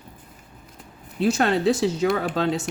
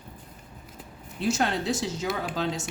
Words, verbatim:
You trying to, this is your abundance